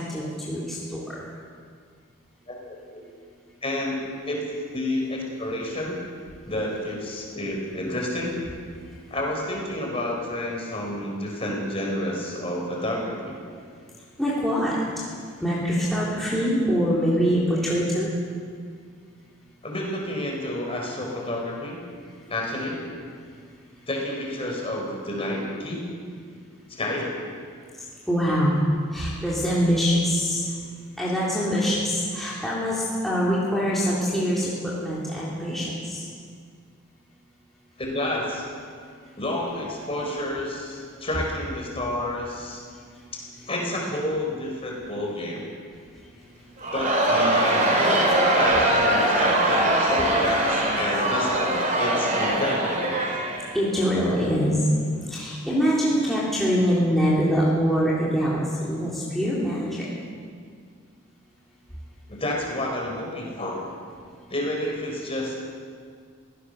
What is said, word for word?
to store. And it's the exploration that keeps it interesting. I was thinking about trying some different genres of photography. Like what? Microphotography or maybe portraiture? I've been looking into astrophotography, actually, taking pictures of the night sky. Wow, that's ambitious. And that's ambitious. That must uh, require some serious equipment and patience. It does. Long exposures, tracking the stars. It's a whole different ballgame. But the photographs and it's incredible. It really is. Imagine capturing a nebula or a galaxy. That's pure magic. That's what I'm looking for. Even if it's just